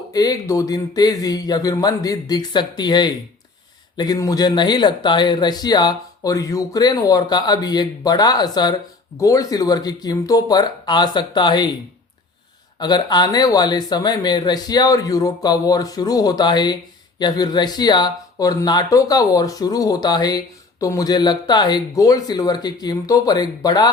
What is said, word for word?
एक दो दिन तेजी या फिर मंदी दिख सकती है, लेकिन मुझे नहीं लगता है रशिया और यूक्रेन वॉर का अभी एक बड़ा असर गोल्ड सिल्वर की कीमतों पर आ सकता है। अगर आने वाले समय में रशिया और यूरोप का वॉर शुरू होता है या फिर रशिया और नाटो का वॉर शुरू होता है तो मुझे लगता है गोल्ड सिल्वर की कीमतों पर एक बड़ा